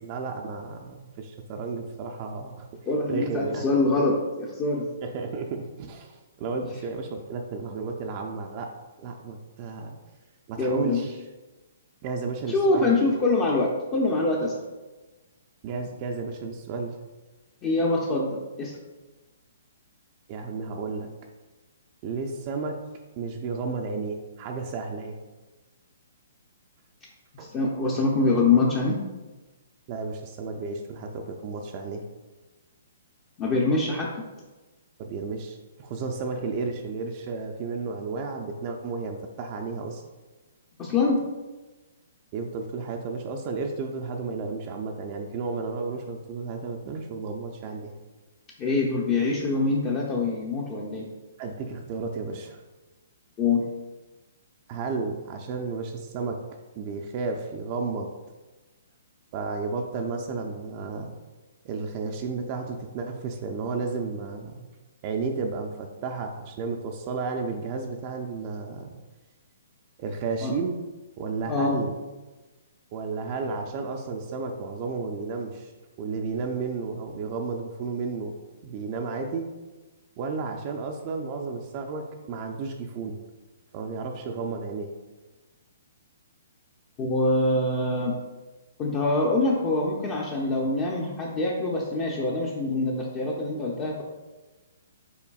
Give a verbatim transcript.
لا لا انا في الشطرنج بصراحة واضح انك رخم سألت يعني. السؤال الغلط يا خسارة. لو انت شوية يا باشا قلت لك في المعلومات العامة، لا لا ما ت... ما يلا تحاولش. جاهز يا باشا شوف للسؤال؟ هنشوف، كله مع الوقت، كله مع الوقت اسأل. جاهز جاهز يا باشا للسؤال. ايه يابا اتفضل اسأل. يا عم هقول لك، ليه السمك مش بيغمض عينيه؟ حاجة سهلة اهي. السم- هو السمك ما بيغمضش يعني؟ لا يا باشا، السمك بيعيش طول حياته وما بيغمضش عينيه. ما بيرمش حتى؟ ما بيرمش، خصوصا سمك القرش. القرش في منه انواع بتنام وهي مفتحة عينيها اصلا. اصلا. يفضل طول حياته يا باشا، اصلا القرش يفضل طول حياته ما ينامش عامة، يعني في نوع من انواع القروش بتفضل طول حياتها ما بتنامش وما بتغمضش عينيها. ايه دول بيعيشوا يومين ثلاثة ويموتوا ولا ايه؟ اديك اختيارات يا باشا. قول. هل عشان يا باشا السمك بيخاف يغمض فيبطل مثلا آه، الخياشيم بتاعته تتنفس، لان هو لازم آه، عينيه تبقى مفتحة عشان هي متوصلة يعني بالجهاز بتاع ال- اه. الخياشيم؟ ولا هل اه. ولا هل عشان اصلا السمك معظمه ما بينامش، واللي بينام منه او بيغمض جفونه منه بينام عادي؟ ولا عشان اصلا معظم السمك ما عندوش جفون فما بيعرفش يغمض عينيه؟ وكنت هقول لك هو ممكن عشان لو نام حد ياكله، بس ماشي، هو ده مش من ضمن الاختيارات اللي انت قلتها.